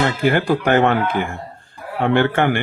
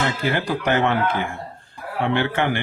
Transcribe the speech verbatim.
की है तो ताइवान की है। अमेरिका ने